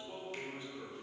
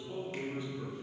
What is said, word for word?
Paul Amos Percy.